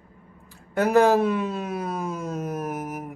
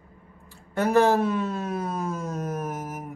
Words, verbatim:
And then